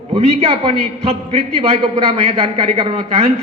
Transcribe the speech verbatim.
भूमिका पनि थप वृद्धि भएको कुरा म यहाँ जानकारी गराउन चाहन्छु।